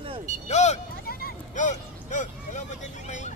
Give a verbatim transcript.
Dut. Dut. Dut. Kalau macam ni main